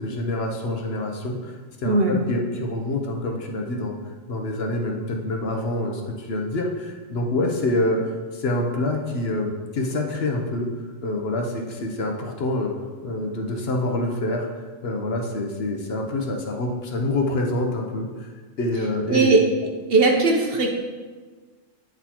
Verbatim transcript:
de génération en génération. C'est un plat Ouais. qui qui remonte, hein, comme tu l'as dit, dans dans des années, même peut-être même avant, heu, ce que tu viens de dire. Donc ouais, c'est, heu, c'est un plat qui, heu, qui est sacré un peu. Heu, voilà, c'est que c'est c'est important, heu heu, de de savoir le faire. Heu, voilà, c'est c'est c'est un peu ça ça rep ça nous représente un peu et heu et Et et à quelle fré